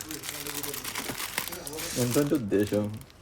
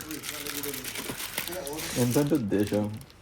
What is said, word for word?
എന്തെന്റെ ഉദ്ദേശം?